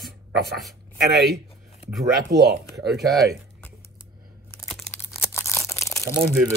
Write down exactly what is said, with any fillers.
and a Graplock. Okay. Come on, Vivid.